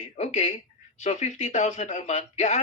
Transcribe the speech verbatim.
Okay. So fifty thousand a month. Gaano